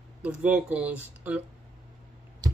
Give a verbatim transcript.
the vocals. Uh,